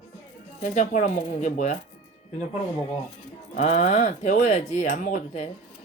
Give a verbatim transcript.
된장 팔아 먹은 게 뭐야? 된장 팔아고 먹어. 아, 데워야지. 안 먹어도 돼.